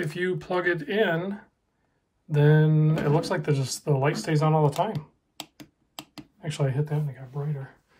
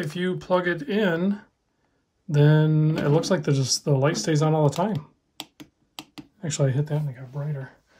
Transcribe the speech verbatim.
if you plug it in, then it looks like there's just, the light stays on all the time. Actually, I hit that and it got brighter.